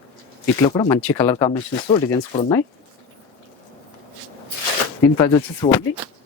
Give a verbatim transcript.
వీటిలో కూడా మంచి కలర్ కాంబినేషన్స్ డిజైన్స్ కూడా ఉన్నాయి. దీని ప్రైస్ వచ్చేసి ఓన్లీ